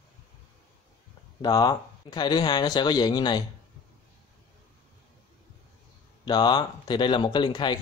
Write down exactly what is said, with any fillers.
Đó, khai thứ hai nó sẽ có dạng như này. Đó, thì đây là một cái liên khai